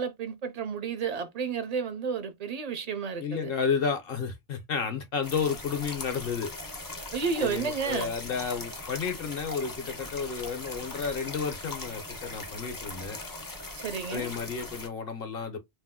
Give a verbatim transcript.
பின்பற்ற முடியுது அப்படிங்கிறதே வந்து ஒரு பெரிய விஷயமா இருக்குது. இல்லங்க. அதுதான். அது அந்த அந்த ஒரு கொடுமையும் நடந்தது. ஐய்யய்யோ! அது என்னங்க? அ அந்த பண்ணிட்டுருந்தேன். ஒரு கிட்டத்தட்ட ஒரு ஒண்ணு ஒன்றரை, ரெண்டு வருஷம் கிட்ட நான் பண்ணிட்டுருந்தேன். சரிங்க. அதே மாரியே கொஞ்சம் உடம்பெல்லாம் அது